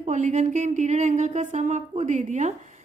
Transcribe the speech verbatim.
polygon के interior angle का सम आपको दे दिया